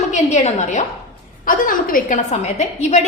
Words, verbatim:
നമുക്ക് എന്ത് ചെയ്യണം എന്നറിയോ? അത് നമുക്ക് വെക്കണ സമയത്ത് ഇവിടെ